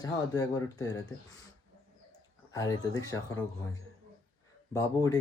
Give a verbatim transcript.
হ্যাঁ দু একবার উঠতে বেরোতে, আর এই তো দেখছি এখনও ঘুমায়। বাবু উঠে